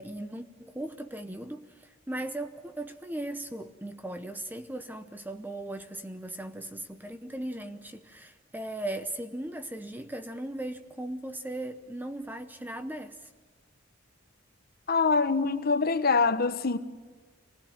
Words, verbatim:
e num curto período, mas eu, eu te conheço, Nicole, eu sei que você é uma pessoa boa, tipo assim, você é uma pessoa super inteligente. É, seguindo essas dicas, eu não vejo como você não vai tirar dez. Ai, muito obrigada, assim.